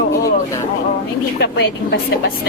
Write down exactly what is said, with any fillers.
Oo, oo, hindi ka pwedeng basta-basta